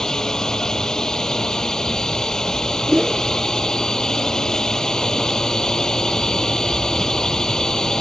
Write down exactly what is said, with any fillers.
(no speech)